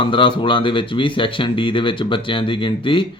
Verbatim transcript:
पंद्रह सोलह ਦੇ ਵਿੱਚ ਵੀ ਸੈਕਸ਼ਨ ਡੀ ਦੇ ਵਿੱਚ ਬੱਚਿਆਂ ਦੀ ਗਿਣਤੀ